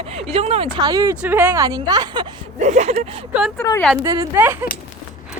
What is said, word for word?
이 정도면 자율주행 아닌가? 내가 컨트롤이 안 되는데?